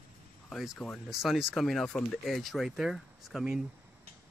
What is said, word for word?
How it's going. The sun is coming out from the edge right there. It's coming